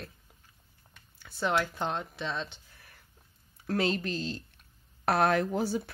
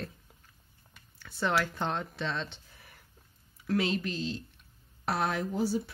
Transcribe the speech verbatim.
So I thought that maybe I was a